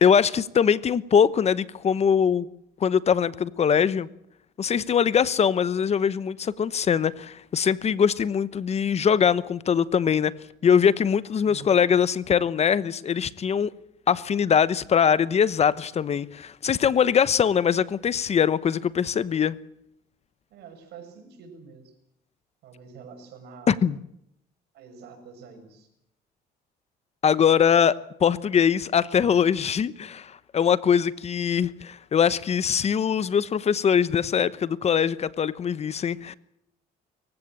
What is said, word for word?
Eu acho que isso também tem um pouco, né, de que como quando eu estava na época do colégio, não sei se tem uma ligação, mas às vezes eu vejo muito isso acontecendo, né? Eu sempre gostei muito de jogar no computador também, né? E eu via que muitos dos meus colegas, assim, que eram nerds, eles tinham afinidades para a área de exatas também. Não sei se tem alguma ligação, né? Mas acontecia, era uma coisa que eu percebia. É, acho que faz sentido mesmo. Talvez relacionar a exatas a isso. Agora, português, até hoje, é uma coisa que eu acho que se os meus professores dessa época do colégio católico me vissem,